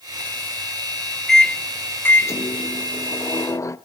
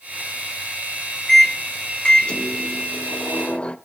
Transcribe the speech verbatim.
(no speech)